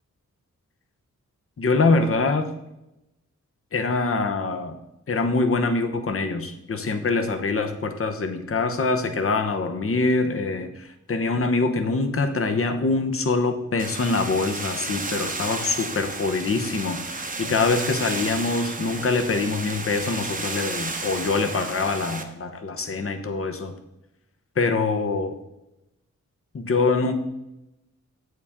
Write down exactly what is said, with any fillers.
Yo la verdad era, era muy buen amigo con ellos. Yo siempre les abrí las puertas de mi casa, se quedaban a dormir. Eh, tenía un amigo que nunca traía un solo peso en la bolsa, así, pero estaba súper jodidísimo. Y cada vez que salíamos, nunca le pedimos ni un peso, nosotros le, o yo le pagaba la, la, la cena y todo eso. Pero yo no.